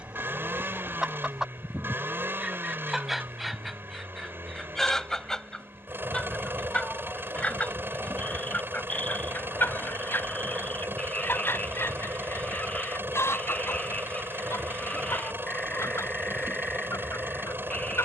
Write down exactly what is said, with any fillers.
(no speech)